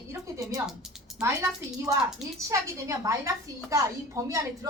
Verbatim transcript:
이렇게 되면 마이너스 이와 일치하게 되면 마이너스 이가 이 범위 안에 들어